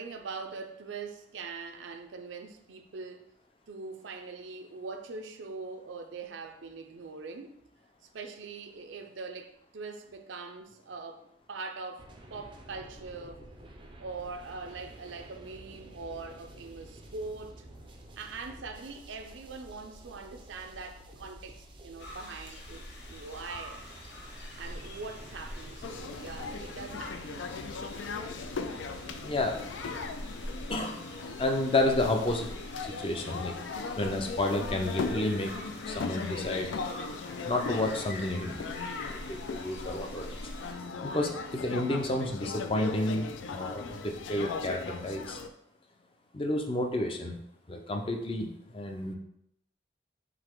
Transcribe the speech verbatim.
about a twist can and convince people to finally watch a show uh, they have been ignoring, especially if the like twist becomes a part of pop culture or uh, like like a meme or a famous quote, A- and suddenly everyone wants to understand that context, you know, behind it, why and what's happening. So yeah, it does happen. Can I give you something else? Yeah, and that is the opposite situation, like when a spoiler can literally make someone decide not to watch something anymore. Because if the ending sounds disappointing or if favorite character dies, they lose motivation like completely, and